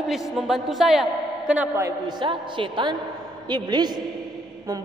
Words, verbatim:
Iblis membantu saya. Kenapa iblis? Setan, iblis